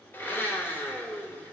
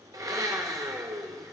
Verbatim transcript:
(no speech)